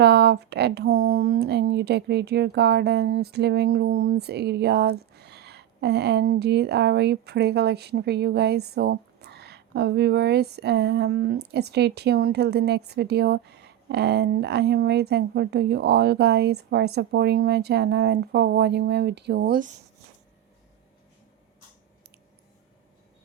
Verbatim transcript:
craft at home and you decorate your gardens, living rooms, areas, and, and these are very pretty collection for you guys. So uh, viewers, um, stay tuned till the next video, and I am very thankful to you all guys for supporting my channel and for watching my videos.